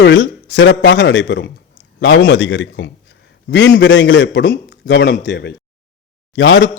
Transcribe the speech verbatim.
தொழில் சிறப்பாக நடைபெறும், லாபம் அதிகரிக்கும். வீண் விரயங்கள் ஏற்படும், கவனம் தேவை. யாருக்கும்